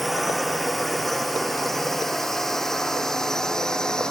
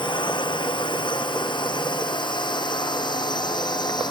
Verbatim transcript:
(no speech)